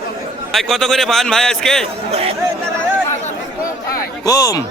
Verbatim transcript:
ভাই কত করে পান ভাই আজকে? কম